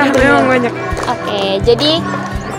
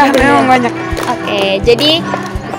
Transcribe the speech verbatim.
Memang banyak. Oke, jadi